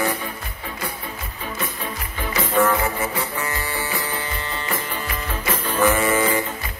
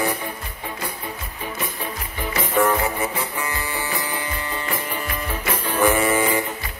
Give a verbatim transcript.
(no speech)